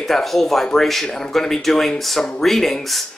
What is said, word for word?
that whole vibration, and I'm going to be doing some readings